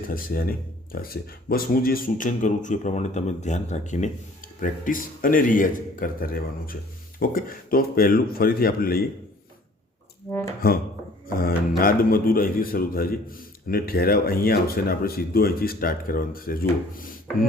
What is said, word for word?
થશે અને થશે. બસ હું જે સૂચન કરું છું એ પ્રમાણે તમે ધ્યાન રાખીને પ્રેક્ટિસ અને રિયાઝ કરતા રહેવાનું છે. ઓકે, તો પહેલું ફરીથી આપણે લઈએ. હા, નાદ મધુર અહીંથી શરૂ થાય છે અને ઠેરાવ અહીંયા આવશે ને આપણે સીધો અહીંથી સ્ટાર્ટ કરવાનું થશે. જુઓ,